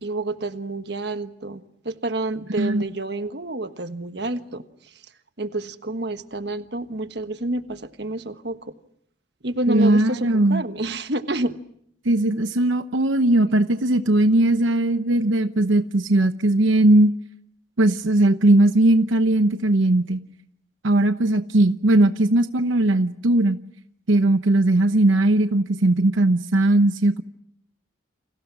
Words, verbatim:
y Bogotá es muy alto. Pues para don- de donde yo vengo, Bogotá es muy alto. Entonces, como es tan alto, muchas veces me pasa que me sofoco. Y pues no me gusta Claro. sofocarme. Sí, sí, eso lo odio. Aparte que si tú venías ya de, de, de, pues, de tu ciudad, que es bien, pues, o sea, el clima es bien caliente, caliente. Ahora, pues aquí, bueno, aquí es más por lo de la altura, que como que los deja sin aire, como que sienten cansancio,